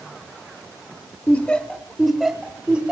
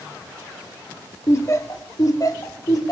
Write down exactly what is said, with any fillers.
(no speech)